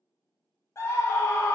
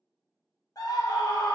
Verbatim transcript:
(no speech)